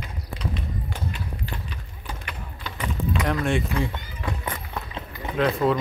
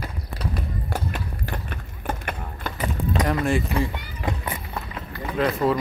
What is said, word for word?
Emlékmű reform.